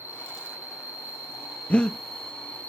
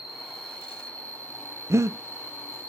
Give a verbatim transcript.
(no speech)